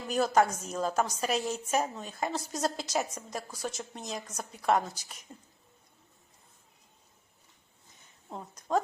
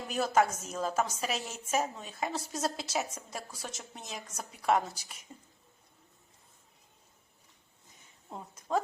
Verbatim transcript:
його так з'їла. Там сире яйце, ну і хай ну собі запечеться, буде кусочок мені як запіканочки. От. От